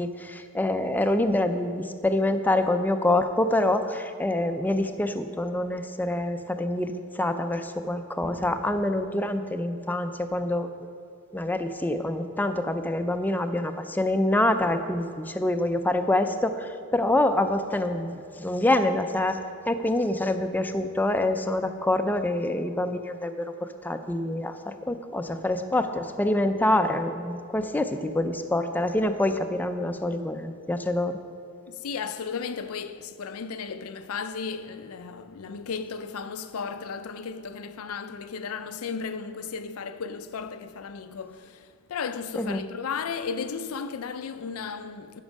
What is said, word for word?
Eh, ero libera di, di sperimentare col mio corpo, però eh, mi è dispiaciuto non essere stata indirizzata verso qualcosa, almeno durante l'infanzia, quando magari sì, ogni tanto capita che il bambino abbia una passione innata e quindi dice lui voglio fare questo, però a volte non, non viene da sé e quindi mi sarebbe piaciuto e sono d'accordo che i bambini andrebbero portati a fare qualcosa, a fare sport, a sperimentare qualsiasi tipo di sport, alla fine poi capiranno da soli quale piace loro. Sì, assolutamente, poi sicuramente nelle prime fasi l'amichetto che fa uno sport, l'altro amichetto che ne fa un altro, le chiederanno sempre comunque sia di fare quello sport che fa l'amico, però è giusto farli provare ed è giusto anche dargli una,